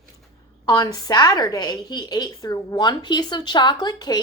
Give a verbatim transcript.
On Saturday, he ate through one piece of chocolate cake